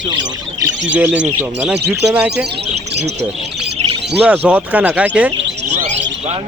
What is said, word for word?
ikki yuz ellik ming so'mdan. Ha, jupe mi aka? Jupe. Bular zot qanaqa aka?